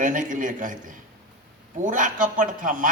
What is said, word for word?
रहने के लिए कहते हैं। पूरा कपट था।